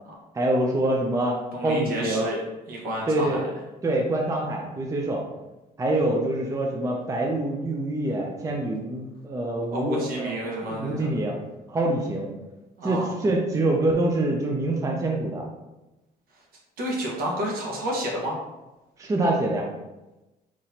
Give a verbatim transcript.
还有说什么公后母，民皆食，以观沧海。对对对，观沧海，对水手，还有就是说什么白鹭绿于野，千里无呃哦，无无呃其名什么的那个。无无际鸣，蒿里行，这啊，这几首歌都是就是名传千古的，对酒当歌是曹操写的吗？是他写的呀。